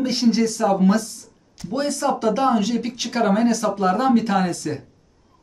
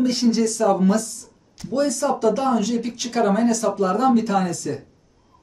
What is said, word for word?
beşinci hesabımız. Bu hesapta daha önce epik çıkaramayan hesaplardan bir tanesi.